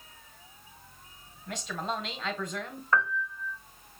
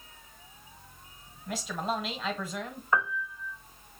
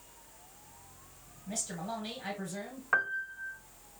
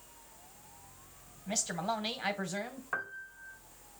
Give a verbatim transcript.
Mister Maloney, I presume?